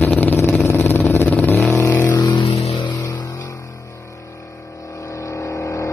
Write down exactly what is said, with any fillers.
(no speech)